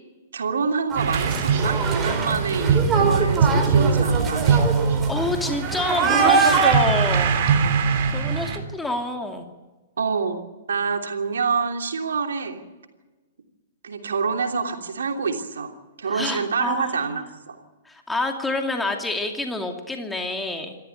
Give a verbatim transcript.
결혼한 거 맞나요? 오랜만에. 어, 진짜 몰랐어. 결혼했었구나. 어, 나 작년 시월에 그냥 결혼해서 같이 살고 있어. 결혼식은 따로 하지 않았어. 아, 그러면 아직 아기는 없겠네.